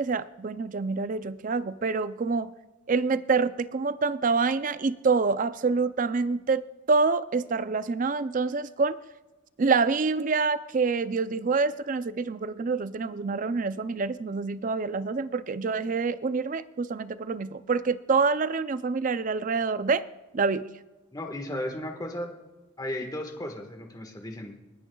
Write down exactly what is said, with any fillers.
O sea, bueno, ya miraré yo qué hago, pero como el meterte como tanta vaina y todo, absolutamente todo está relacionado entonces con la Biblia, que Dios dijo esto, que no sé qué. Yo me acuerdo que nosotros teníamos unas reuniones familiares, no sé si todavía las hacen, porque yo dejé de unirme justamente por lo mismo, porque toda la reunión familiar era alrededor de la Biblia. No, y sabes una cosa, ahí hay dos cosas en lo que me estás diciendo.